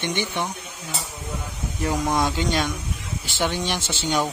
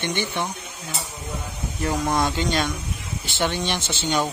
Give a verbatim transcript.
Dito yung mga ganyan, isa rin yan sa singaw.